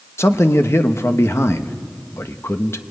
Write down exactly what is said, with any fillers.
Something had hit him from behind, but he couldn't